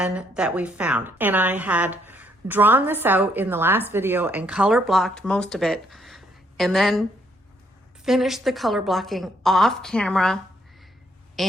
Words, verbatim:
that we found. And I had drawn this out in the last video and color blocked most of it, and then finished the color blocking off camera